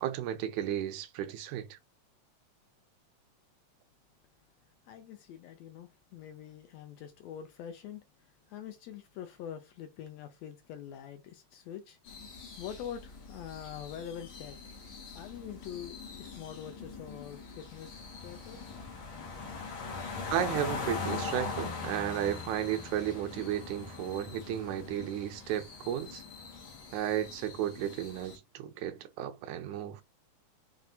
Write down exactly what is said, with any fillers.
automatically is pretty sweet. I can see that, you know. Maybe I'm just old fashioned. I'm still prefer flipping a physical light switch. What about uh, wearable tech? Are you into smartwatches or fitness trackers? I have a fitness tracker and I find it really motivating for hitting my daily step goals. Uh, it's a good little nudge to get up and move.